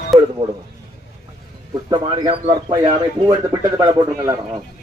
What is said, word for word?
எடுத்து போடுங்க. புஷ்பமாளிகம் வர்ப்பயாமி பூ எடுத்து பிட்டது மேல போட்டுருங்க எல்லாரும்.